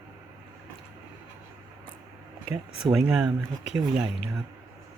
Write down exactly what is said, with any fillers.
แกะสวยงามนะครับเขี้ยวใหญ่นะครับ